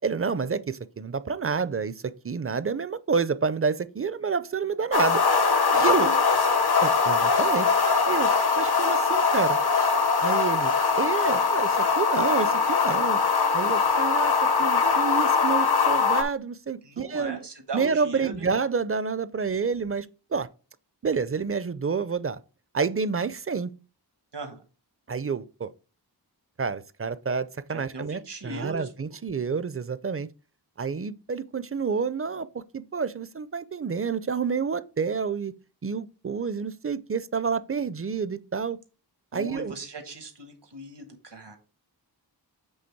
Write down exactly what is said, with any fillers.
Ele: "Não, mas é que isso aqui não dá pra nada, isso aqui nada é a mesma coisa, pra me dar isso aqui era melhor você não me dar nada". E eu é, exatamente. Aí eu: "Mas como assim, cara?". Aí ele: "É, ah, isso aqui não, isso aqui não". Aí eu: "Caraca, que que isso, maluco folgado, não sei o Não quê, é, se dá nem o era dinheiro e obrigado a dar nada pra ele, mas, ó, beleza, ele me ajudou, eu vou dar". Aí dei mais cem. Aham. Aí eu: "Pô, cara, esse cara tá de Já sacanagem com a deu minha vinte cara, euros, pô. vinte euros", exatamente. Aí ele continuou: "Não, porque, poxa, você não tá entendendo, eu te arrumei o hotel e e o coisa e não sei o quê, você estava lá perdido e tal". Aí Pô, e eu você já tinha isso tudo incluído, cara.